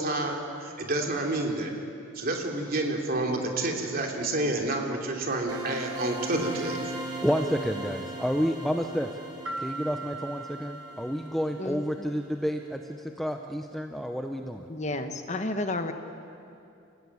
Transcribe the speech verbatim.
not, it does not mean that. So that's what we're getting it from, what the text is actually saying, and not what you're trying to add on to the text. One second, guys. Are we, Mama Steph, can you get off mic for one second? Are we going mm-hmm. over to the debate at six o'clock Eastern, or what are we doing? Yes, I have it already.